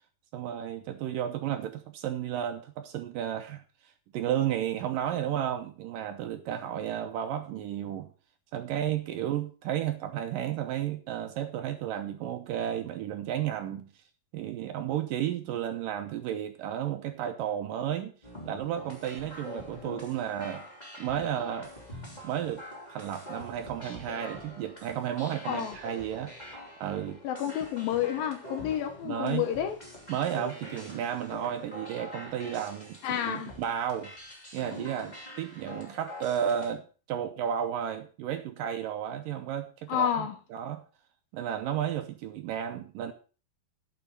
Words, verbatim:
Xong rồi cho tôi vô tôi cũng làm từ thực tập sinh đi lên thực tập sinh ờ, tiền lương thì không nói rồi đúng không, nhưng mà tôi được cơ hội ờ, va vấp nhiều. Xong cái kiểu thấy thực tập hai tháng xong thấy ờ, sếp tôi thấy tôi làm gì cũng ok, mà dù làm trái ngành thì ông bố trí tôi lên làm thử việc ở một cái title mới. Là lúc đó công ty nói chung là của tôi cũng là mới ờ, mới được thành lập năm hai không hai hai là trước dịch, hai không hai mốt hai không hai Ờ, hai gì á. Ừ, là công ty cũng mới ha, công ty đó cũng, cũng mới mới đấy. mới ở thị trường Việt Nam mình thôi, tại vì đây là công ty làm À, bao, nghĩa là chỉ là tiếp nhận khách ờ, châu châu Âu thôi, u ét u ca đồ á, chứ không có khách châu Âu ờ, đó, nên là nó mới vào thị trường Việt Nam nên